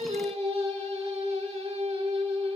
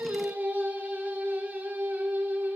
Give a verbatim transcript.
(no speech)